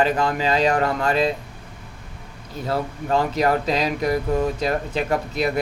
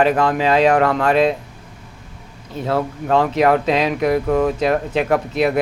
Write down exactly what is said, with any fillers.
हमारे गांव में आए और हमारे गांव की औरतें हैं उनको चेकअप किया गया।